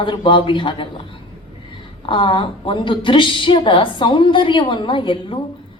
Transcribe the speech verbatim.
ಆದರೂ ಬಾಬಿ ಹಾಗಲ್ಲ. ಆ ಒಂದು ದೃಶ್ಯದ ಸೌಂದರ್ಯವನ್ನ ಎಲ್ಲೂ